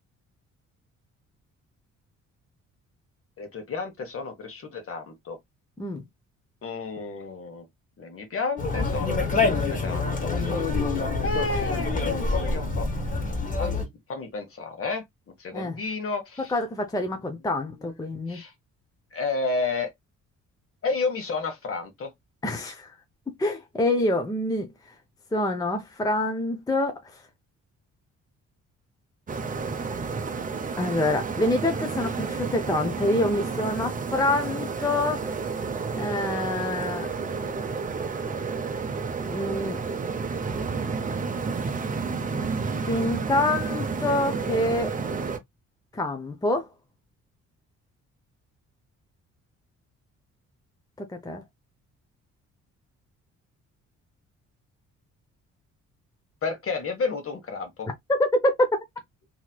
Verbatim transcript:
Le tue piante sono cresciute tanto. Mm. Mm, le mie piante sono... Di McLean, diciamo. Fammi pensare, eh? Un secondino. Eh, qualcosa che faccia rima con tanto, quindi. Eh, e io mi sono affranto. E io mi sono affranto. Allora, le mie piante sono cresciute tante, io mi sono affranto. eh, mm, Intanto che campo. Tocca a te. Perché mi è venuto un crampo.